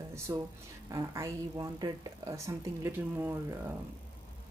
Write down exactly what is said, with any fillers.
Uh, so uh, I wanted uh, something little more um,